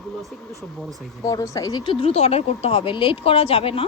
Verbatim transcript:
গুলো আছে কিন্তু সব বড় সাইজ বড় সাইজ একটু দ্রুত অর্ডার করতে হবে লেট করা যাবে না